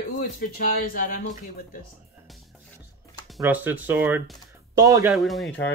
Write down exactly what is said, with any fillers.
Ooh, it's for Charizard. I'm okay with this. Rusted Sword. Ball guy, we don't need Charizard.